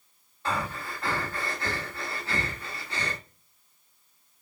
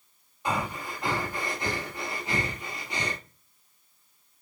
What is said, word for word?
(no speech)